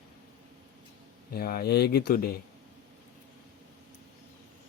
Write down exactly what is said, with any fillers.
Ya, ya gitu deh.